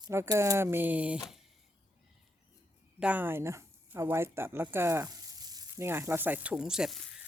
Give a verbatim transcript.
แล้วก็มีได้นะเอาไว้ตัดแล้วก็นี่ไงเราใส่ถุงเสร็จ